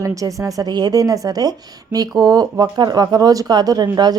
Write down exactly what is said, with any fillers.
చేసినా సరే ఏదైనా సరే మీకు ఒక ఒక రోజు కాదు రెండు రోజులు